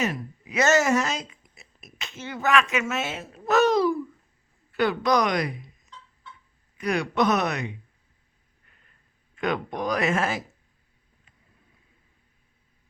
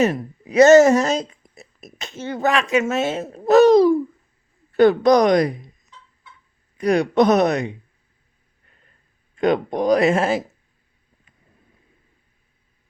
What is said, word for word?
Yeah, Hank. Keep rocking, man. Woo! Good boy. Good boy. Good boy, Hank.